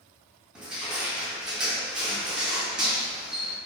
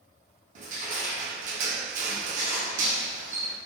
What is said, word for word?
(no speech)